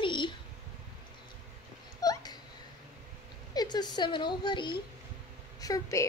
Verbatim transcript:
hoodie. Look, it's a Seminole hoodie for Bear.